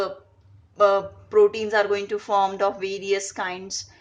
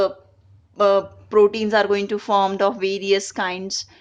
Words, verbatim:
uh, proteins are going to formed of various kinds.